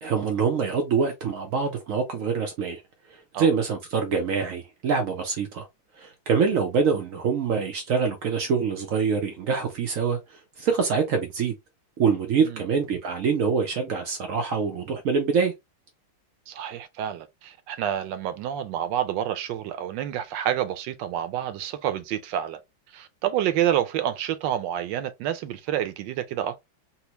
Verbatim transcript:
هم إن هم يقضّوا وقت مع بعض في مواقف غير رسمية، زي آه. مثلًا فطار جماعي، لعبة بسيطة، كمان لو بدأوا إن هم يشتغلوا كده شغل صغير ينجحوا فيه سوا، الثقة ساعتها بتزيد، والمدير إمم. كمان بيبقى عليه إن هو يشجع الصراحة والوضوح من البداية. صحيح فعلًا. إحنا لمّا بنقعد مع بعض برّه الشغل أو ننجح في حاجة بسيطة مع بعض، الثقة بتزيد فعلًا. طب قُل لي كده لو في أنشطة معيّنة تناسب الفرق الجديدة كده أكتر؟